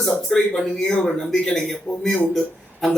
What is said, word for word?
Subscribe பண்ணுவீங்க ஒரு நம்பிக்கை எனக்கு எப்பவுமே உண்டு.